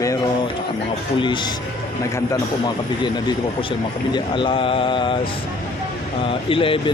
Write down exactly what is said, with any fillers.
Pero tsaka mga pulis naghanda na po mga kabigyan. Nandito po po sila mga kabigyan alas uh, eleven